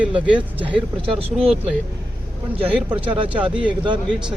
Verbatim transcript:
लगेच जाहीर प्रचार सुरू होत नाही, पण जाहीर प्रचाराच्या आधी एकदा नीट